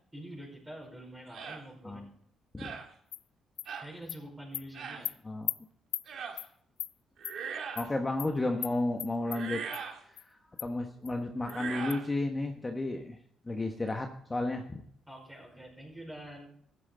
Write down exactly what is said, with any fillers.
ini udah kita udah lumayan lama ngobrolin. Kayaknya kita cukupkan dulu sini ya. Oh. Oke Bang, aku juga mau mau lanjut atau mau lanjut makan dulu sih nih. Tadi lagi istirahat soalnya. Oke oke, thank you Dan.